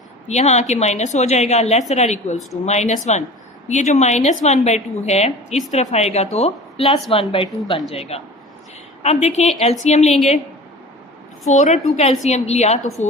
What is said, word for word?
यहाँ आके माइनस हो जाएगा, laser are equals to minus one. ये जो माइनस वन बाई टू है इस तरफ आएगा तो प्लस वन बाई टू बन जाएगा। अब देखें एलसीएम लेंगे, फोर और टू का एलसीएम लिया तो फोर